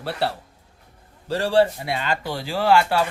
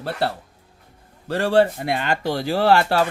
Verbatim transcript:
બતાવો બરોબર. અને આ તો જો આ તો